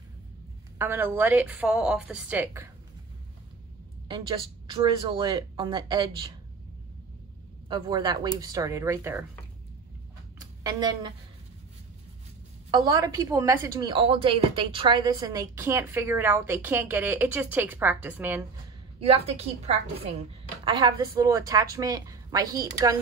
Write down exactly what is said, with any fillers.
I'm gonna let it fall off the stick and just drizzle it on the edge of where that wave started, right there. And then a lot of people message me all day that they try this and they can't figure it out. They can't get it. It just takes practice, man. You have to keep practicing. I have this little attachment. My heat gun